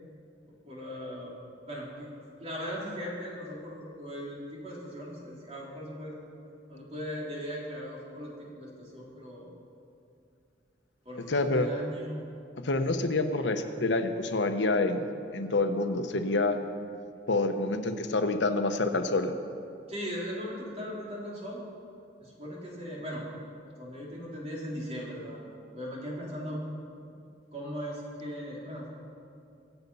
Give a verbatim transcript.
Por, ah, bueno, y la verdad sí fíjate, o sea, por, por el tipo de estaciones, es- a lo mejor se puede, no se puede, debería declarar, o sea, por el tipo de estación, pero por Claro, estación del pero, año, pero no sería por la estación del año, pues eso varía en, en todo el mundo, sería por el momento en que está orbitando más cerca al Sol. sí, es el momento que está orbitando el Sol, se supone que se, bueno, hasta donde yo tengo entendido es en diciembre, ¿verdad? Pero me quedé pensando cómo es que, bueno,